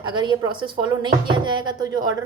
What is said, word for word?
अगर ये process follow नहीं किया जाएगा तो जो ऑर्डर